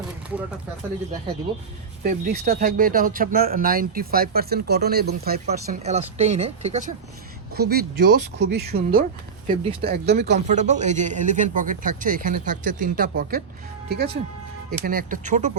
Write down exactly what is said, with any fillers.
পুরোটা ফ্যাসিলিটি দেখাই দিব। ফেব্রিক্সটা থাকবে এটা হচ্ছে আপনার নাইনটি ফাইভ পার্সেন্ট কটনে এবং ফাইভ পার্সেন্ট এলাস্টেইনে, ঠিক আছে। খুবই জোস, খুবই সুন্দর ফেব্রিক্সটা, একদমই কমফোর্টেবল। এই যে এলিফ্যান্ট পকেট থাকছে, এখানে থাকছে তিনটা পকেট, ঠিক আছে। এখানে একটা ছোট